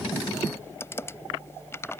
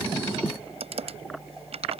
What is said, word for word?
(no speech)